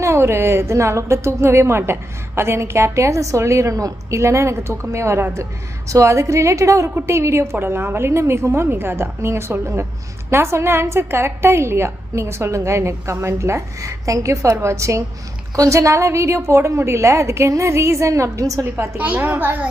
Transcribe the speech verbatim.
ஒரு இதனால கூட தூங்கவே மாட்டேன். அது எனக்கு யார்ட்டையாவது சொல்லிடணும், இல்லைன்னா எனக்கு தூக்கமே வராது. ஸோ அதுக்கு ரிலேட்டடாக ஒரு குட்டி வீடியோ போடலாம். வலினா மிகுமா மிகாதா நீங்கள் சொல்லுங்கள். நான் சொன்ன ஆன்சர் கரெக்டாக இல்லையா நீங்கள் சொல்லுங்கள் எனக்கு கமெண்ட்டில். தேங்க்யூ ஃபார் வாட்சிங். கொஞ்ச நாளாக வீடியோ போட முடியல, அதுக்கு என்ன ரீசன் அப்படின்னு சொல்லி பார்த்தீங்கன்னா